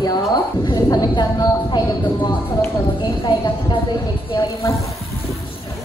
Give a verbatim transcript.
よ。サメちゃんの体力もそろそろ限界が近づいてきております。